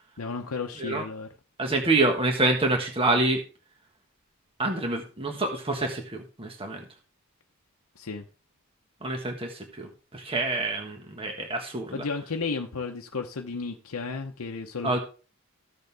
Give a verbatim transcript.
Devono ancora uscire no? Allora. Ad esempio io, onestamente, una Citlali andrebbe... Non so, forse S più, onestamente. Sì. Onestamente S più, perché è, è assurdo. Oddio, anche lei è un po' il discorso di nicchia, eh? Che solo... Oh.